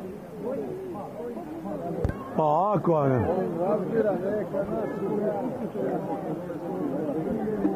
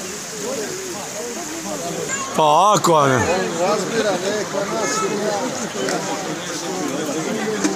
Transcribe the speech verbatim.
Pa ako ne. On razbira, neko nas